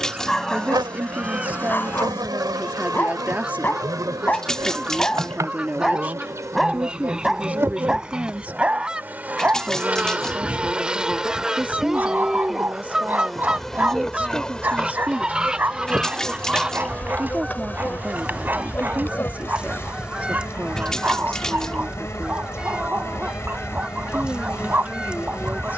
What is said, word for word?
Has this impudent started over or has had the audacity, stupidity, I hardly know which, to appear to his original friends? For one especially, his sneezing had become less violent, and he had struggled to his feet. We both knocked on wood, for decency's sake, said Thorndyke, smiling quickly. Julian was really an old